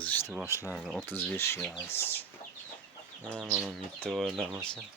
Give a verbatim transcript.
İşte başlarda otuz beş yaz. Hemen onun gitti oylaması.